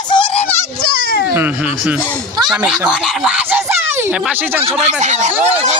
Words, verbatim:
সামনে সামনে পাশে যান, সবাই পাশে যান।